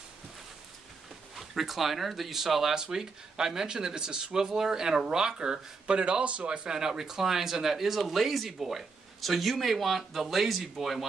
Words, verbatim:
recliner that you saw last week. I mentioned that it's a swiveler and a rocker, but it also, I found out, reclines, and that is a lazy boy. So you may want the lazy boy one.